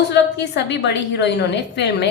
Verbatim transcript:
उस वक्त की सभी बड़ी हीरोइनों ने फिल्म में